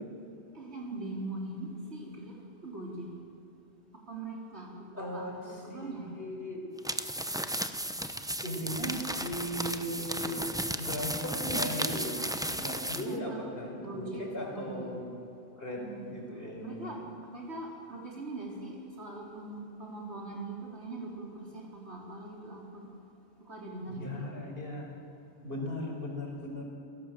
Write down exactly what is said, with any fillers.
Eh, yang demo ini sih kira-kira Gojek apa mereka buka serunya? Gojek atau Grab gitu ya? Mereka mereka protes ini nggak sih soal pemotongan gitu, kayaknya dua puluh persen atau apa gitu, apa? Kok ada dengar? Ya, ya, benar, benar, benar.